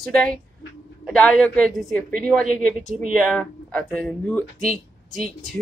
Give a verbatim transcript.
Today, I got to go to see a video on your game to me uh, at the new D D two.